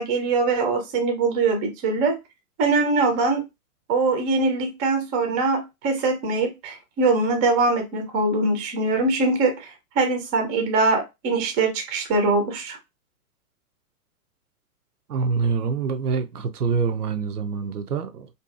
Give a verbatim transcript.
geliyor ve o seni buluyor bir türlü. Önemli olan o yenildikten sonra pes etmeyip yoluna devam etmek olduğunu düşünüyorum. Çünkü her insan illa inişleri çıkışları olur. Anlıyorum ve katılıyorum aynı zamanda da.